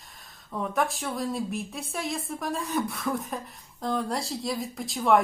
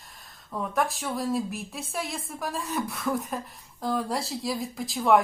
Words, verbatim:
О, так що ви не бійтеся, якщо мене не буде. О, значить, я відпочиваю.